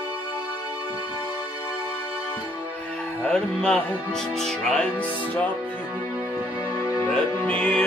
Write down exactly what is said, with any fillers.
Had a mind to try and stop you. Let me